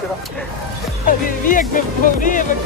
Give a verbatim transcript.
Wie ik ben problemen.